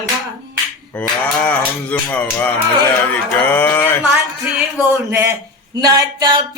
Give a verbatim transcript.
વાહ સમજુમાં વાહ મજા આવી ગઈ માછી બહુ ને નાચા